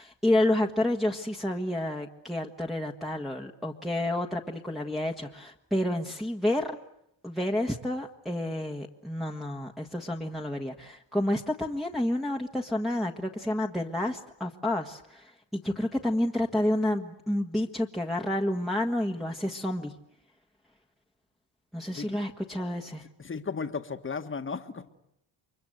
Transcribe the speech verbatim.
Y de los actores yo sí sabía qué actor era tal o, o qué otra película había hecho, pero en sí ver, ver esto, eh, no, no, estos zombies no lo vería. Como esta también hay una ahorita sonada, creo que se llama The Last of Us, y yo creo que también trata de una, un bicho que agarra al humano y lo hace zombie. No sé si lo has Sí, escuchado ese. sí, como el toxoplasma, ¿no?